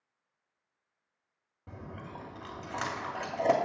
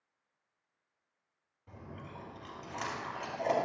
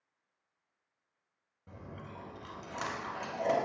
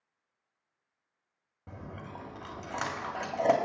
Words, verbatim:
(no speech)